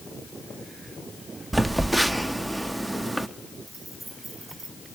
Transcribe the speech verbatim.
(no speech)